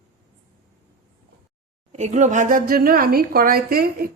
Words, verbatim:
এগুলো ভাজার জন্য আমি কড়াইতে